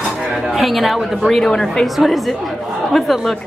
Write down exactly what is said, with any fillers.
hanging out with the burrito in her face. What is it? What's that look?